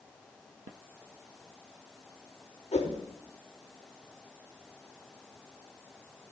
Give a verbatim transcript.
(no speech)